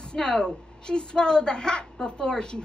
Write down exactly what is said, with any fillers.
snow. She swallowed the hat before she